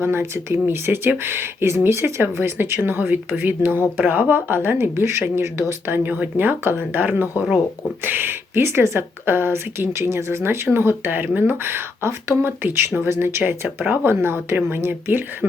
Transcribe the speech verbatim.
дванадцяти місяців із місяця визначеного відповідного права, але не більше, ніж до останнього дня календарного року. Після закінчення зазначеного терміну автоматично визначається право на отримання пільг